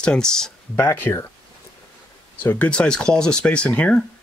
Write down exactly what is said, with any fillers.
back here. So a good sized closet space in here.